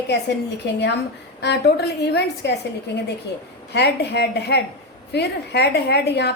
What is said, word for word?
कैसे लिखेंगे हम, टोटल इवेंट्स कैसे लिखेंगे। देखिए हेड हेड हेड, फिर हेड हेड यहाँ